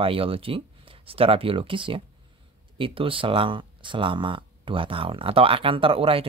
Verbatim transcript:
biology, secara biologis ya, itu selang selama dua tahun atau akan terurai